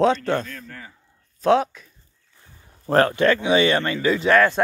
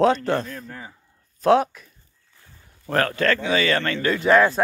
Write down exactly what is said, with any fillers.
What the fuck? Well, technically, I mean, dude's ass